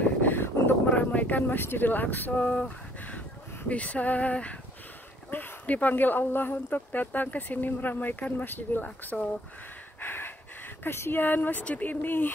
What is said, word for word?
untuk meramaikan Masjidil Aqsa, bisa dipanggil Allah untuk datang ke sini meramaikan Masjidil Aqsa. Kasihan masjid ini.